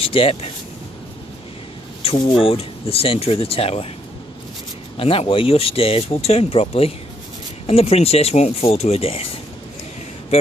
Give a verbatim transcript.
step toward the centre of the tower, and that way your stairs will turn properly and the princess won't fall to her death.